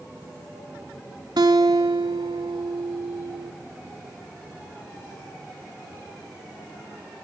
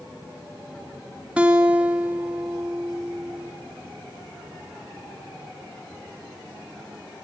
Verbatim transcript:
(no speech)